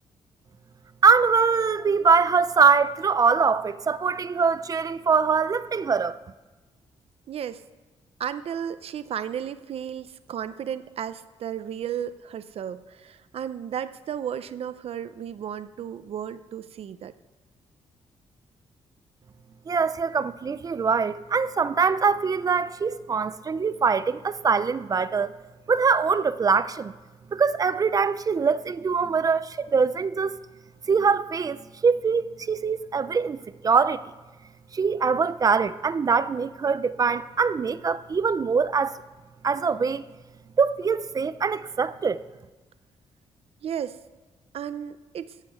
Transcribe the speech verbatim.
And will be by her side through all of it, supporting her, cheering for her, lifting her up. Yes, until she finally feels confident as the real herself. And that's the version of her we want to world to see that. Yes, you're completely right. And sometimes I feel like she's constantly fighting a silent battle with her own reflection. Because every time she looks into a mirror, she doesn't just see her face, she feels she sees every insecurity she ever carried, and that make her depend on makeup even more as as a way to feel safe and accepted. Yes, and it's